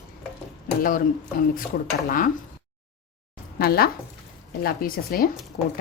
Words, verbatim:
நல்லா ஒரு மிக்ஸ் கொடுத்துடலாம். நல்லா எல்லா பீசஸ்லேயும் கோட்